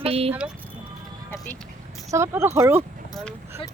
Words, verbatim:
Happy. Happy. Sobat kok সৰু